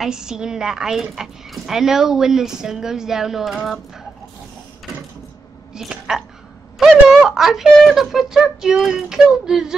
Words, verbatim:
I seen that. I, I I know when the sun goes down or up. Uh, hello, I'm here to protect you and kill the